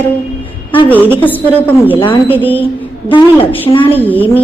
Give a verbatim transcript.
ఆ వేదిక స్వరూపం ఎలాంటిది? దాని లక్షణాలు ఏమి?